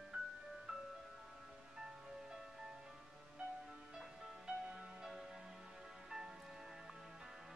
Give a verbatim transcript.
(no speech)